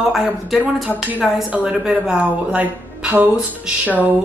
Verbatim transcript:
I did want to talk to you guys a little bit about like post show